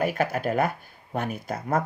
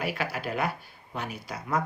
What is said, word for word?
terikat adalah wanita. Maka